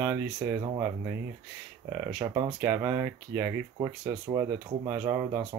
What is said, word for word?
dans les saisons à venir. Euh, je pense qu'avant qu'il arrive quoi que ce soit de trop majeur dans son